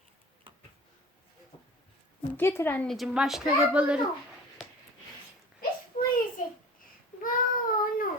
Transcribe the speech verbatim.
Getir anneciğim başka arabaları.